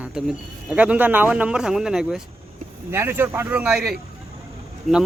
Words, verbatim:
हां तर मी एका तुमचं नाव आणि नंबर सांगून द्या ना एक वेळेस. ज्ञानेश्वर पांडुरंग आयरे. नंबर